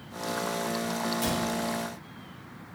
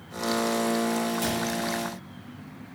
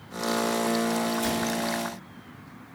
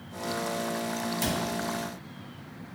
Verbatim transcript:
(no speech)